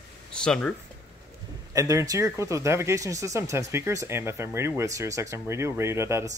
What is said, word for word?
sunroof, and their interior equipped with navigation system, ten speakers, A M F M radio with Sirius X M radio, radio data